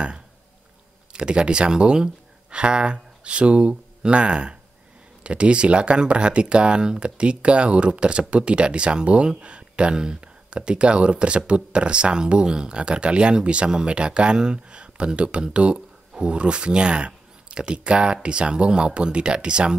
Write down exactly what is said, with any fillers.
Ketika disambung hasuna. Jadi silakan perhatikan ketika huruf tersebut tidak disambung dan ketika huruf tersebut tersambung agar kalian bisa membedakan bentuk-bentuk hurufnya ketika disambung maupun tidak disambung.